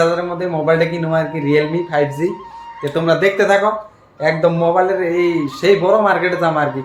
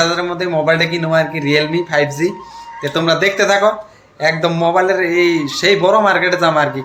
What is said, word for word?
হাজারের মধ্যে মোবাইলটা কিনবো আর কি, রিয়েলমি ফাইভ জি। তো তোমরা দেখতে থাকো, একদম মোবাইলের এই সেই বড় মার্কেটে যাবো আর কি।